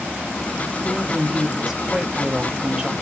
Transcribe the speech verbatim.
King indeed is quite idle and shy.